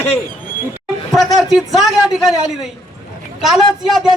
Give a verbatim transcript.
प्रकारची जाग या ठिकाणी आली नाही. कालच या